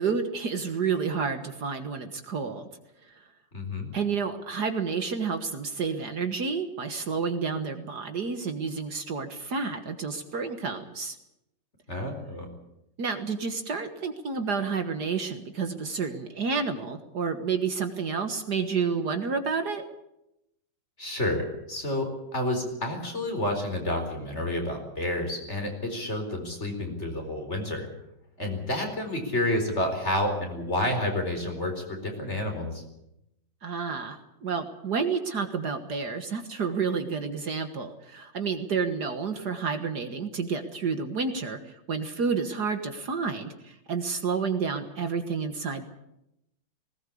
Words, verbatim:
Food is really hard to find when it's cold. Hmm. And you know, hibernation helps them save energy by slowing down their bodies and using stored fat until spring comes. Oh. Now, did you start thinking about hibernation because of a certain animal, or maybe something else made you wonder about it? Sure. So I was actually watching a documentary about bears, and it it showed them sleeping through the whole winter. And that got me curious about how and why hibernation works for different animals. Ah, well, when you talk about bears, that's a really good example. I mean, they're known for hibernating to get through the winter when food is hard to find and slowing down everything inside.